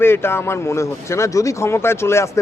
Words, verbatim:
এটা আমার মনে হচ্ছে না। যদি ক্ষমতায় চলে আসতে